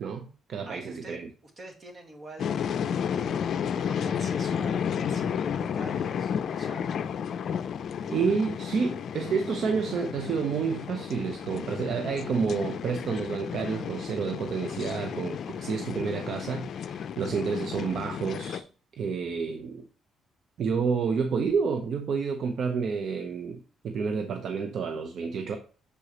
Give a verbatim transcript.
¿no? Cada Ah, país es usted, diferente. ustedes tienen igual mucho, mucho acceso al ejército militar y eso. Y sí, este, estos años han, han sido muy fáciles, como para hacer- hay como préstamos bancarios con cero depósito inicial, con, si es tu primera casa, los intereses son bajos. eh, yo, yo he podido, yo he podido comprarme mi primer departamento a los veintiocho.